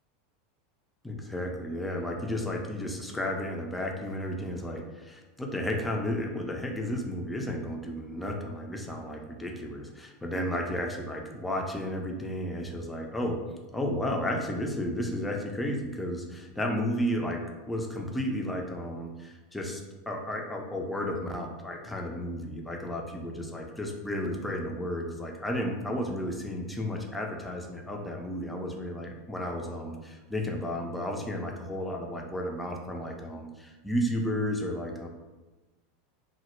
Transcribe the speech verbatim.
Exactly, yeah, like, you just like you just described it in a vacuum and everything, it's like, "What the heck kind of what the heck is this movie? This ain't gonna do nothing, like, this sound, like, ridiculous." But then, like, you actually, like, watch it and everything, and it's just like, "Oh, oh, wow, actually, this is this is actually crazy because that movie, like, was completely, like, um, just a a a word of mouth, like, kind of movie, like, a lot of people just, like, just really spreading the word 'cause, like, I didn't I wasn't really seeing too much advertisement of that movie, I wasn't really, like when I was, um, thinking about 'em, but I was hearing, like, a whole lot of, like, word of mouth from, like, um, YouTubers or, like, um